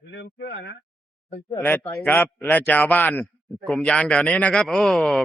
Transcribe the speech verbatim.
ลืมเสื้อนะและครับและชาวบ้านกลุ่มยางแถวนี้นะครับโอ้